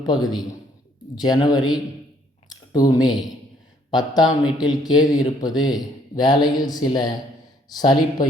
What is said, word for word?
பகுதி ஜனவரி டு மே. பத்தாம் வீட்டில் கேது இருப்பது வேலையில் சில சலிப்பை